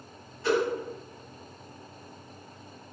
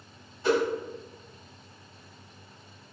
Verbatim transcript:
(no speech)